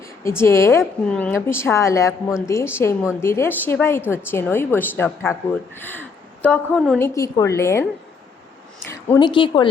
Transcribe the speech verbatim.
যে বিশাল এক মন্দির, সেই মন্দিরের সেবায়িত হচ্ছেন ওই বৈষ্ণব ঠাকুর। তখন উনি কী করলেন উনি কী করলেন